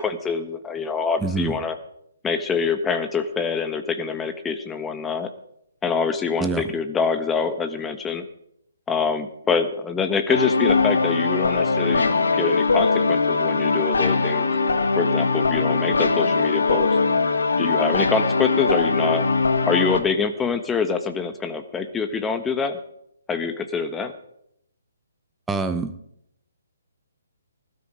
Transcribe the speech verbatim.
consequences. Uh, you know, obviously you Mhm. want to make sure your parents are fed and they're taking their medication and whatnot. And obviously you want to Yeah. take your dogs out, as you mentioned. Um, but that it could just be the fact that you don't necessarily get any consequences when you do those other things. For example, if you don't make that social media post, do you have any consequences? Are you not? Are you a big influencer? Is that something that's going to affect you if you don't do that? Have you considered that? Um,